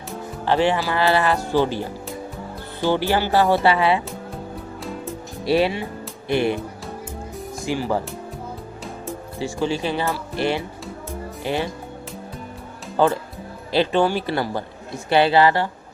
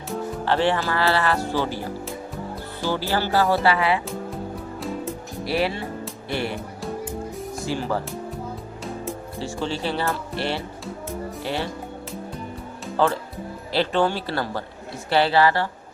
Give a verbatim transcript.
अब ये हमारा रहा सोडियम। सोडियम का होता है एन ए सिंबल, तो इसको लिखेंगे हम एन ए। और एटॉमिक नंबर इसका ग्यारह